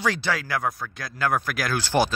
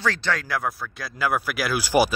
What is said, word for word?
Every day, never forget, never forget whose fault